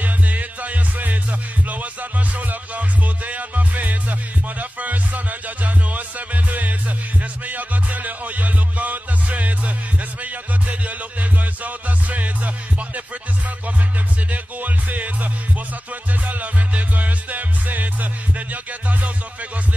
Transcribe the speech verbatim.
You neat and you sweet. Flowers on my shoulder, clowns booty on my feet. Mother first son and judge I know seven weight. Yes, me I go tell you how you look out the street. Yes, me I go tell you look the girls out the street. But the pretty smell come make them see the gold teeth. Bust a twenty dollar make the girls them sit. Then you get a dozen figures.